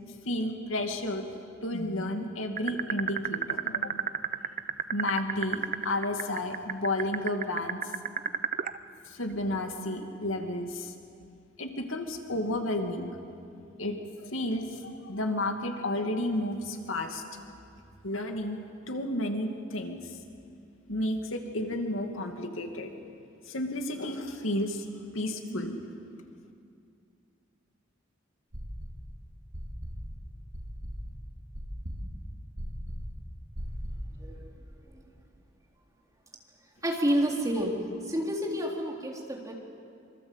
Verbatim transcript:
feel pressured to learn every indicator. MACD, R S I, Bollinger Bands, Fibonacci levels. It becomes overwhelming. It feels the market already moves fast. Learning too many things makes it even more complicated. Simplicity feels peaceful. I feel the same. Simplicity often gives the